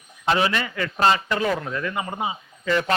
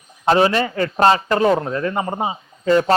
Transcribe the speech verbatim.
അതുപോലെ ട്രാക്ടറിൽ ഓടുന്നത്, അതായത് നമ്മുടെ